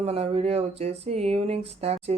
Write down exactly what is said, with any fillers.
మన వీడియో వచ్చేసి evening snacks